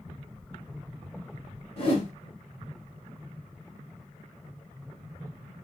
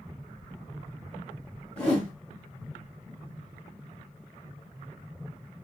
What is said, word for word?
(no speech)